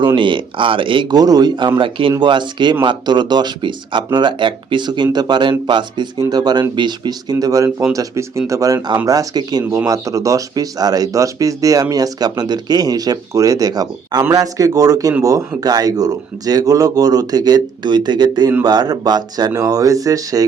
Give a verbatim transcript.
গরু নিয়ে। আর এই গরুই আমরা কিনবো আজকে মাত্র দশ পিস। আপনারা এক পিসও কিনতে পারেন, পাঁচ পিস কিনতে পারেন, বিশ পিস কিনতে পারেন, পঞ্চাশ পিস কিনতে পারেন। আমরা আজকে কিনবো মাত্র দশ পিস। আর এই দশ পিস দিয়ে আমি আজকে আপনাদেরকে হিসেব করে দেখাবো। আমরা আজকে গরু কিনবো গাই গরু, যেগুলো গরু থেকে দুই থেকে তিনবার বাচ্চা নেওয়া হয়েছে সেই